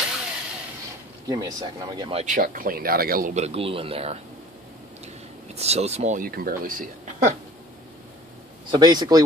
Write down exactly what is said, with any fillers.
Give me a second. I'm going to get my chuck cleaned out. I got a little bit of glue in there. It's so small you can barely see it. So basically